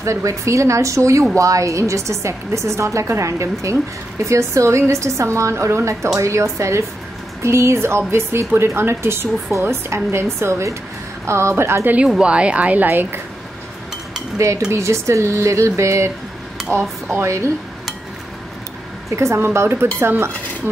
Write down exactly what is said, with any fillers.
that wet feel, and I'll show you why in just a sec. This is not like a random thing. If you're serving this to someone or don't like the oil yourself, please obviously put it on a tissue first and then serve it. Uh, but I'll tell you why I like there to be just a little bit of oil, because I'm about to put some